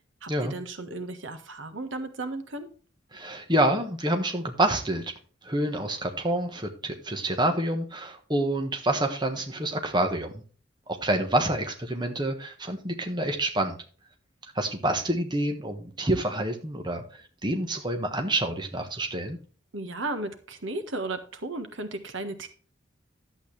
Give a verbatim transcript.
Habt ihr Ja. denn schon irgendwelche Erfahrungen damit sammeln können? Ja, wir haben schon gebastelt. Höhlen aus Karton für, Te- fürs Terrarium und Wasserpflanzen fürs Aquarium. Auch kleine Wasserexperimente fanden die Kinder echt spannend. Hast du Bastelideen, um Tierverhalten oder Lebensräume anschaulich nachzustellen? Ja, mit Knete oder Ton könnt ihr kleine